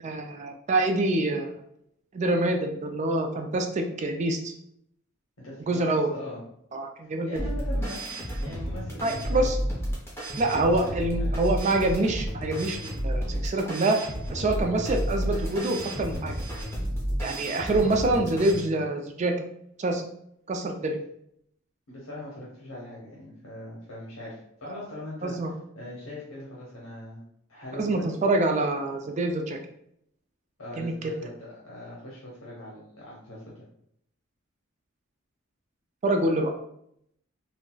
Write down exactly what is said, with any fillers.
آه، بتاع ايه دي آه، ايدي رمادي اللي هو فانتاستيك بيست فانتاستيك الجزء الاول. بيست اه. اه كان جامد يعني جدا. مثلا ما يعني ممثل هاي بص، لا هو الم... هو ما عجبنيش ما عجبنيش السلسله كلها، بس هو كان مثل اثبت وجوده في اكتر من حاجه. يعني اخرهم مثلا ذا ديف ذا جاكيت، مسلسل كسر الدنيا. بصراحة ما اتفرجتلوش على حاجة يعني ف... فمش عارف، فخلاص طالما انت لازم آه، شايف كده خلاص انا هحاول لازم كده. تتفرج على ذا ديف ذا جاكيت، آه جميل لازم دلوقتي جدا. ابدأ آه، اخش واتفرج على ال- على المسلسل ده. اتفرج وقول لي بقى.